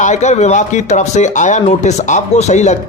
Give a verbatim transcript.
आयकर विभाग की तरफ से आया नोटिस आपको सही लग